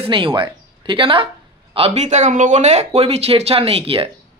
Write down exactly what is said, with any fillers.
नहीं हुआ है, ठीक है ना। अभी तक हम लोगों ने कोई भी छेड़छाड़ नहीं किया है।